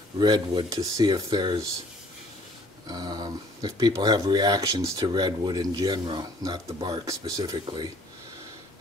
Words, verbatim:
redwood to see if there's um, if people have reactions to redwood in general, not the bark specifically.